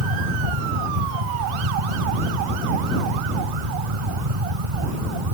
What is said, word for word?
(no speech)